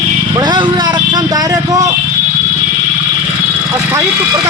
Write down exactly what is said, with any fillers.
बढ़े हुए आरक्षण दायरे को स्थायित्व प्रदान